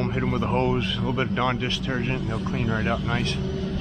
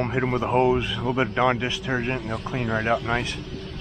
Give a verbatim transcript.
Hit them with a hose, a little bit of Dawn dish detergent, and they'll clean right up nice.